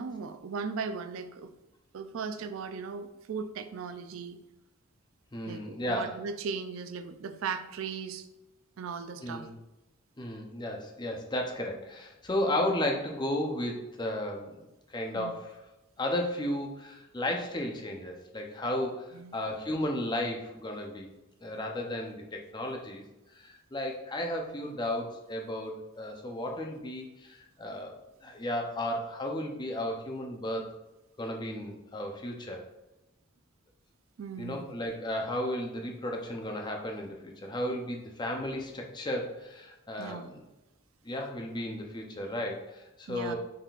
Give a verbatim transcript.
know, one by one, like uh, first about you know food technology, like Hmm. what are Yeah. the changes, like the factories and all the stuff. Mm. Mm. Yes. Yes. That's correct. So I would like to go with um, kind of Mm. other few lifestyle changes, like how uh, human life gonna be uh, rather than the technologies. Like I have few doubts about. Uh, so what will be, uh, yeah, or how will be our human birth gonna be in our future? You know, Mm. like uh, how will the reproduction gonna happen in the future? How will be the family structure? Yeah, Um, yeah, will be in the future, right? yeah. So